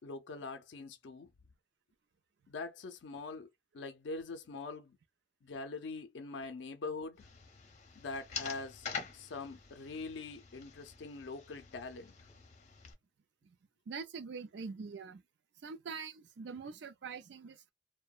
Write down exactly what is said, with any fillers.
local art scenes too. That's a small, like, there is a small gallery in my neighborhood that has some really interesting local talent. That's a great idea. Sometimes the most surprising discoveries